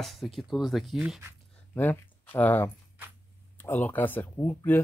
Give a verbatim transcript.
Essas aqui, todas daqui, né? A Alocasia cúprea,